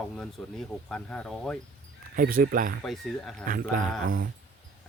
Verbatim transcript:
เอาเงินส่วนนี้หกพันห้าร้อยให้ไปซื้อปลาไปซื้ออาหารปลา